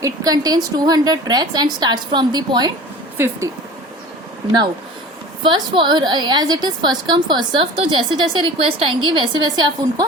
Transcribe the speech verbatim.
It contains two hundred tracks and starts from the point fifty. Now first for as it is first come first serve, तो जैसे जैसे request आएंगी वैसे वैसे आप उनको